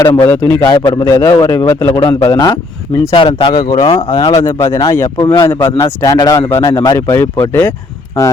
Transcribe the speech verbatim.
போது துணி காயப்படும் போது ஏதோ ஒரு விபத்தில் கூட வந்து பார்த்தீங்கன்னா மின்சாரம் தாக்கக்கூடும். அதனால் வந்து பார்த்தீங்கன்னா எப்போவுமே வந்து பார்த்தீங்கன்னா ஸ்டாண்டர்டாக வந்து பார்த்தீங்கன்னா இந்த மாதிரி பைப் போட்டு